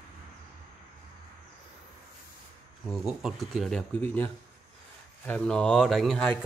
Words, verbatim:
Gỗ còn cực kỳ là đẹp quý vị nhé. Em nó đánh hai